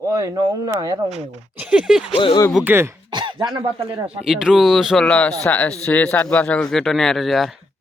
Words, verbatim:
Oi, noong na erong nego. Oi, oi buke. जाना बात ले रहा है इधर सोलह से सात वर्ष का केटो नहीं आ रहा यार